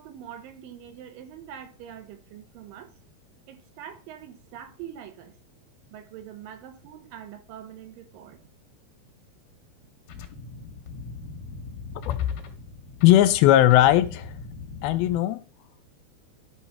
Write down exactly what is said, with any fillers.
the modern teenager isn't that they are different from us, it's that they are exactly like us, but with a megaphone and a permanent record. Yes, you are right. And you know,